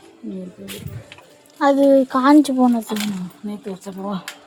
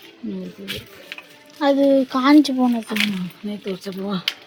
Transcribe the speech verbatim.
அது காஞ்சி போனது நேற்று வச்ச பூவா